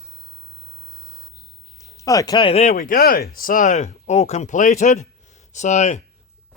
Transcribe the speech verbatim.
Okay, there we go. So all completed. So